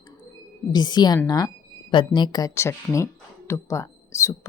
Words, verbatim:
ಬಿಸಿ ಅನ್ನ, ಬದನೇಕಾಯಿ ಚಟ್ನಿ, ತುಪ್ಪ, ಸೂಪರ್.